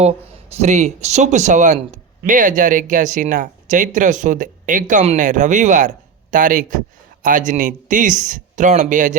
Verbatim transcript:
શ્રી શુભ સંવંત બે હજાર એક્યાસીના ચૈત્ર સુદ એકમને રવિવાર તારીખ આજની ત્રીસ ત્રણ બે હજાર